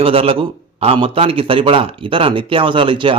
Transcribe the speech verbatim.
వినియోగదారులకు ఆ మొత్తానికి సరిపడా ఇతర నిత్యావసరాలు ఇచ్చే